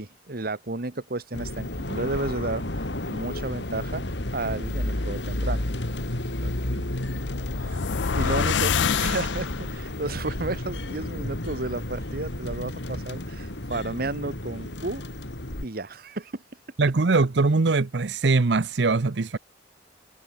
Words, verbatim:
La única cuestión está en que tú le debes de dar mucha ventaja al enemigo de temprano. Y lo único, los primeros diez minutos de la partida te las vas a pasar farmeando con Q y ya. La Q de Doctor Mundo me parece demasiado satisfactoria.